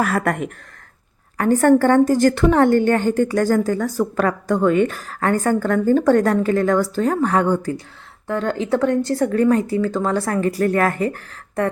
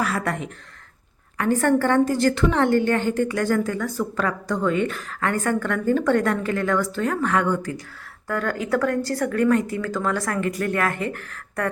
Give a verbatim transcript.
पाहत आहे आणि संक्रांती जिथून आलेली आहे तिथल्या जनतेला सुख प्राप्त होईल आणि संक्रांतीनं परिधान केलेल्या वस्तू ह्या महाग होतील. तर इथंपर्यंतची सगळी माहिती मी तुम्हाला सांगितलेली आहे. तर